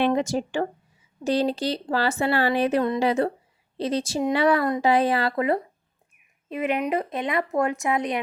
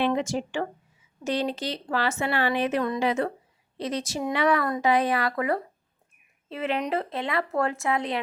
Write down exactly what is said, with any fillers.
వేంగ చెట్టు. దీనికి వాసన అనేది ఉండదు. ఇది చిన్నగా ఉంటాయి ఆకులు. ఇవి రెండు ఎలా పోల్చాలి